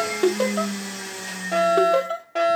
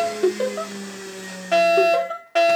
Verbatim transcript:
(no speech)